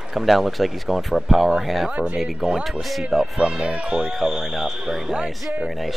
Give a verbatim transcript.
Come down, looks like he's going for a power half or maybe going to a seatbelt from there, and Corey covering up. Very nice, very nice